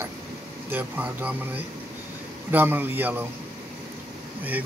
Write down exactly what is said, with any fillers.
They're predominantly, predominantly yellow.